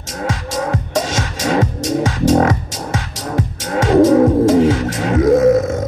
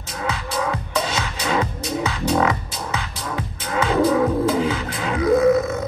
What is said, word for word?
(no speech)